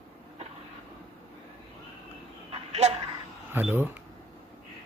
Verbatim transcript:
hello